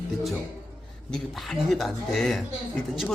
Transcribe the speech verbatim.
됐죠? 이거 많이 해놔도 돼. 일단 찍어